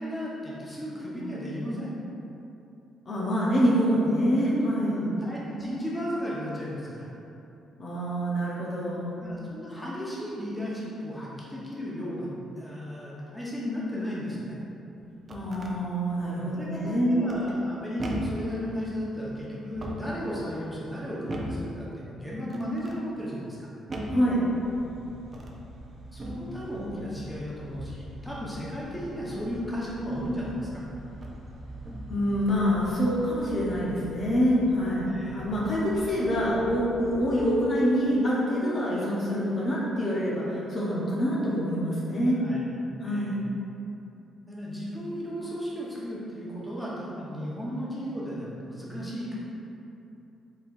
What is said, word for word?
だって言ってすぐクビにはできません。あ、まあね、日本はね。はい。うん、だい人事ば預かりになっちゃいますから。ああ、なるほど。だからそんな激しいリーダーシップを発揮できるような、あ、体制になってないんですよね。ああ、なるほどそれが例えね。ばアメリカのそれなりの会社だったら、結局誰を採用して誰をクビにするかっていうのは、現場のマネージャーが持ってるじゃないですか。はい。そこ多分大きな違いだと思うし、多分世界的にはそういう会社の方が多いんじゃないですか。うん、まあ、そうかもしれないですね。はい。ね。あ、ま、解雇規制がおお多い屋内にある程度は依存するのかなって言われれば、そうなのかなとも思いますね。はい。はい。ええ。だから自分色の組織を作るっていうことは、多分日本の企業では難しいか